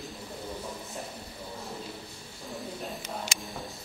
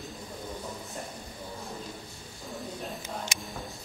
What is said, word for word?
Second, so something like five years.